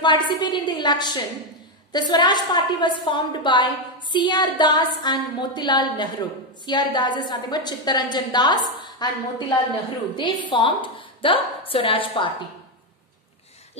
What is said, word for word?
participate in the election, the Swaraj Party was formed by C R Das and Motilal Nehru. C R Das is nothing but Chittaranjan Das and Motilal Nehru. They formed the Swaraj Party.